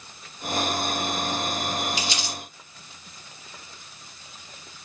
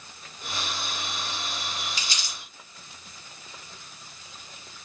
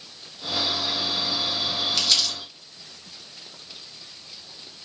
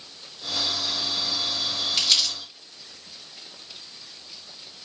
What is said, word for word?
(no speech)